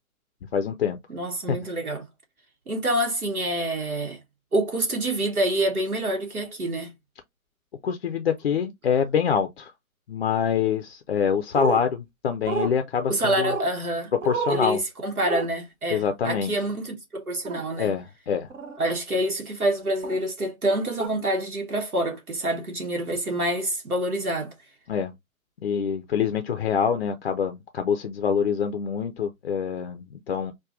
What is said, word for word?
Já faz um tempo. Nossa, muito legal. Então, assim, eh, o custo de vida aí é bem melhor do que aqui, né? O custo de vida aqui é bem alto, mas, eh, o salário também ele acaba O salário sendo aham. Ele proporcional. se compara, né. É, aqui é Exatamente. muito desproporcional, né. É, é. Acho que é isso que faz os brasileiros ter tantas a vontade de ir pra fora, porque sabe que o dinheiro vai ser mais valorizado. É. E infelizmente o real, né, acaba acabou se desvalorizando muito, eh, então